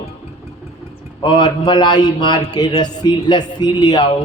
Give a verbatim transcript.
और मलाई मार के रस्सी लस्सी ले आओ।